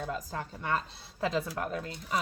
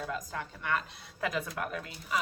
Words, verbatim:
about stocking that. That doesn't bother me. Um,